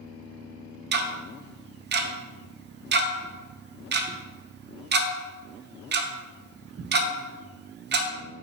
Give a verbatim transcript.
(no speech)